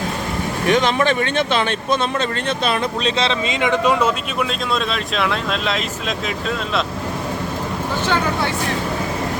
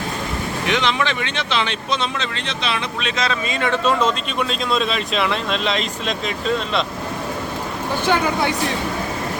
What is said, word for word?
ഇത് നമ്മുടെ വിഴിഞ്ഞത്താണ്. ഇപ്പോൾ നമ്മുടെ വിഴിഞ്ഞത്താണ്. പുള്ളിക്കാരൻ മീൻ എടുത്തുകൊണ്ട് ഒതുക്കിക്കൊണ്ടിരിക്കുന്ന ഒരു കാഴ്ചയാണ്. നല്ല ഐസിലൊക്കെ ഇട്ട് നല്ല